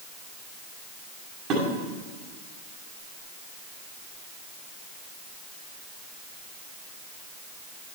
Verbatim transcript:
(no speech)